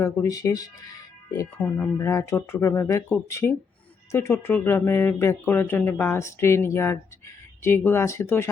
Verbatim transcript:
ঘোরাঘুরি শেষ, এখন আমরা চট্টগ্রামে ব্যাক করছি। তো চট্টগ্রামে ব্যাক করার জন্য বাস, ট্রেন, ইয়ার্ড যেগুলো আছে তো